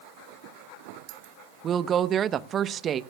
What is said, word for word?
We'll go there the first day.